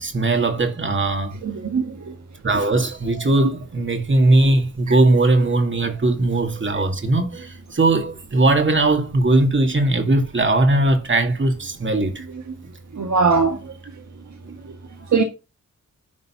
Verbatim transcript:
smell of that uh, flowers, which was making me go more and more near to more flowers, you know. So what happened, I was going to each and every flower and I was trying to smell it. Wow. So